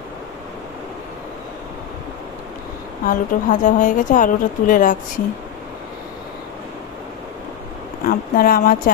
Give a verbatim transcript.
আলুটা ভাজা হয়ে গেছে, আলুটা তুলে রাখছি। আপনারা আমার